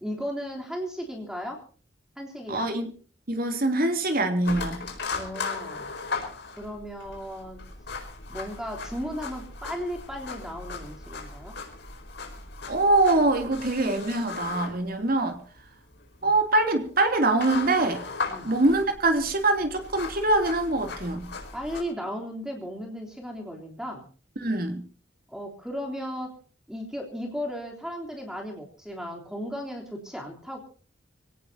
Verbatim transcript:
이거는 한식인가요? 어, 한식이야? 이, 이것은 한식이 아니에요. 오, 그러면 뭔가 주문하면 빨리빨리 나오는 음식인가요? 오, 이거 되게 애매하다. 왜냐면, 어, 빨리, 빨리 나오는데, 음. 먹는 데까지 시간이 조금 필요하긴 한 것 같아요. 빨리 나오는데 먹는 데는 시간이 걸린다? 음, 어, 그러면 이게, 이거를 사람들이 많이 먹지만 건강에는 좋지 않다고